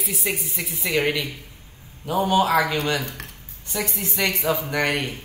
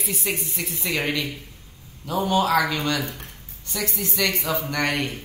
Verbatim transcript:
sixty-six, sixty-six already. No more argument. sixty-six of ninety.